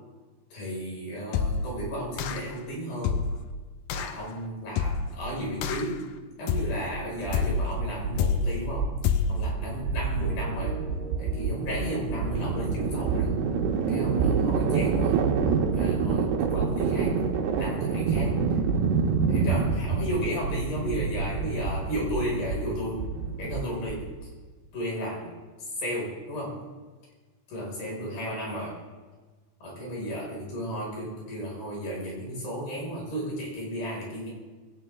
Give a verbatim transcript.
thì uh, công việc của ông sẽ dễ thăng tiến hơn là ông làm ở nhiều vị trí. Giống như là bây giờ nhưng mà ông làm một công ty đúng không, ông làm đến năm mười năm rồi thì khi ông ráng một năm thì ông lên trưởng phòng rồi cái ông hỏi chán rồi và hỏi qua công ty khác làm công việc khác thì đó không ví dụ nghĩ không đi giống như là giờ bây giờ ví dụ tôi bây giờ ví dụ tôi bản thân tôi đi tôi đang làm sale đúng không, tôi làm sale được hai ba năm rồi. Ở cái bây giờ thì tôi thôi kêu kêu là thôi giờ nhận những số ngán mà tôi cứ chạy ca pê i này kia